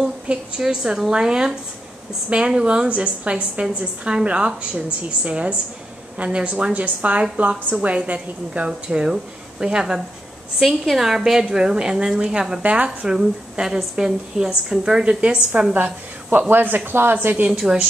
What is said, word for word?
pictures and lamps. This man who owns this place spends his time at auctions, he says, and there's one just five blocks away that he can go to. We have a sink in our bedroom, and then we have a bathroom that has been, he has converted this from the what was a closet into a